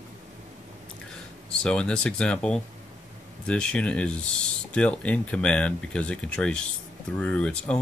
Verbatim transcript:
So in this example, this unit is still in command because it can trace through its own